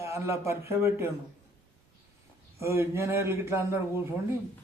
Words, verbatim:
అందులో పరీక్ష పెట్టాను. ఇంజనీర్లు ఇట్లా అందరు కూర్చోండి